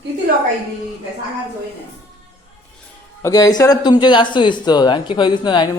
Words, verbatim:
किती लोकांनी काय सांगायचं होय ना. ओके हैसरच तुमचे जास्त दिसतं आणखी खंय दिसणार नाही.